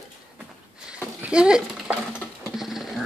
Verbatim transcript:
Get it.